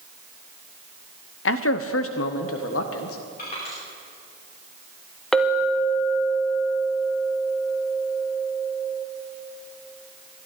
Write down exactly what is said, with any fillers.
After a first moment of reluctance,